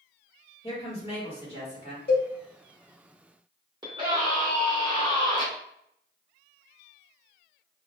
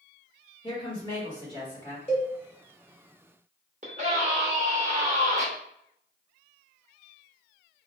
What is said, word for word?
Here comes Mabel, said Jessica.